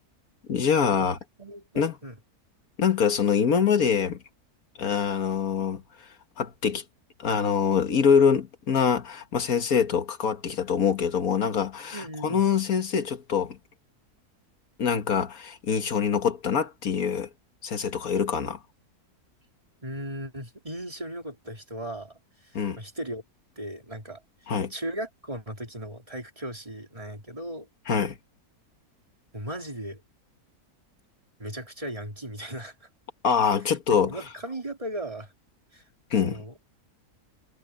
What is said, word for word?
じゃあ、な、うん。なんかその今まで、あの、会ってき、あの、いろいろな、まあ、先生と関わってきたと思うけれども、なんか、うん。この先生ちょっと、なんか、印象に残ったなっていう先生とかいるかな？うん。うーん、印象に残った人は、まあ、うん。一人おって、なんか、はい。中学校の時の体育教師なんやけど、はい。もうマジでめちゃくちゃヤンキーみたいな。ああ、ちょっと、まず髪型が、うん。もう、